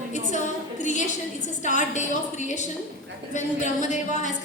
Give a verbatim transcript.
It's a creation, it's a start day of creation when Brahmadeva has